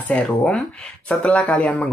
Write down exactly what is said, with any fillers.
serum. Setelah kalian menggunakan